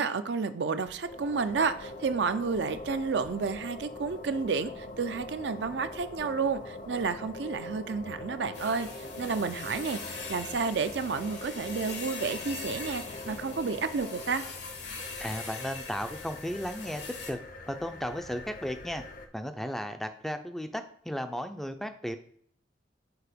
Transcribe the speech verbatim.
Ở câu lạc bộ đọc sách của mình đó thì mọi người lại tranh luận về hai cái cuốn kinh điển từ hai cái nền văn hóa khác nhau luôn, nên là không khí lại hơi căng thẳng đó bạn ơi. Nên là mình hỏi nè, làm sao để cho mọi người có thể đều vui vẻ chia sẻ nè mà không có bị áp lực người ta? À, bạn nên tạo cái không khí lắng nghe tích cực và tôn trọng cái sự khác biệt nha. Bạn có thể là đặt ra cái quy tắc như là mỗi người phát biểu